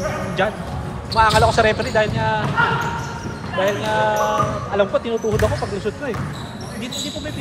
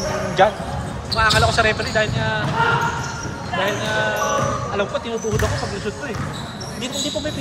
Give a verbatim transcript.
Diyan, maangal ako sa referee dahil nga, dahil nga, alam ko, tinutuhod ako pag lusot mo eh. Dito, hindi po may